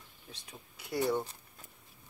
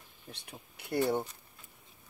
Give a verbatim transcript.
is to kill